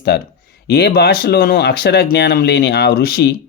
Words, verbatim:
ఇస్తారు. ఏ భాషలోనూ అక్షర జ్ఞానం లేని ఆ ఋషి